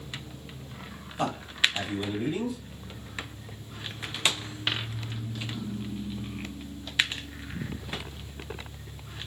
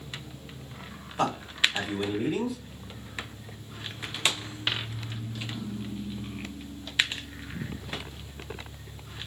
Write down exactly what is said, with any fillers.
Fuck. Have you any meetings?